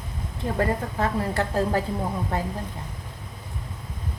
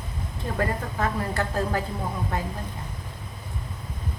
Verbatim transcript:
เคี่ยวไปได้สักพักหนึ่งก็เติมใบชะมวงลงไปเหมือนกัน